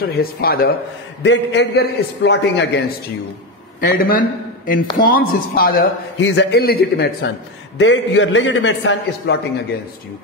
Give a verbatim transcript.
his father that Edgar is plotting against you. Edmund informs his father, he is an illegitimate son, that your legitimate son is plotting against you.